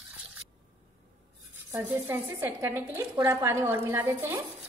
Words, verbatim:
Consistency set करने के लिए थोड़ा पानी और मिला देते हैं।